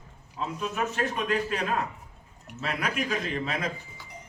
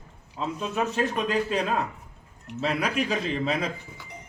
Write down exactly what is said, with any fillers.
हम तो जब से इसको देखते हैं ना, मेहनत ही कर रही है, मेहनत।